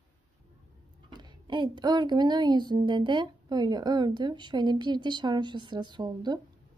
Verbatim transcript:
Evet, örgümün ön yüzünde de böyle ördüm. Şöyle bir diş haroşa sırası oldu.